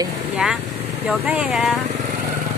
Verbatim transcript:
Dạ, vô cái